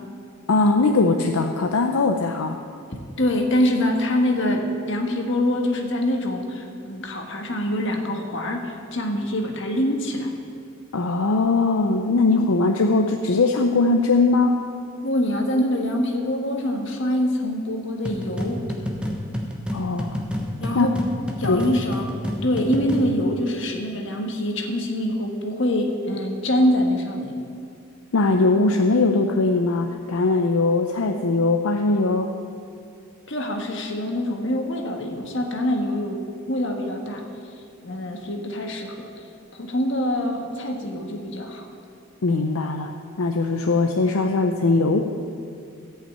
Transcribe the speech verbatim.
啊，那个我知道，烤蛋糕我在行。对，但是呢，它那个凉皮饽饽就是在那种嗯烤盘上有两个环儿，这样你可以把它拎起来。哦，那你混完之后就直接上锅上蒸吗？不，你要在那个凉皮饽饽上刷一层薄薄的油。哦，然后舀一勺，对，因为那个油就是使那个凉皮成型以后不会嗯粘在那上面。那油什么油都可以吗？橄榄油、菜籽油、花生油？最好是使用那种没有味道的油，像橄榄油有味道比较大，嗯，所以不太适合。普通的菜籽油就比较好。明白了，那就是说先刷上一层油。